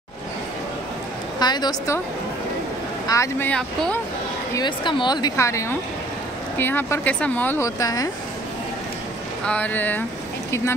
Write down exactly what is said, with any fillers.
हाय दोस्तों, आज मैं आपको यूएस का मॉल दिखा रही हूँ कि यहाँ पर कैसा मॉल होता है और कितना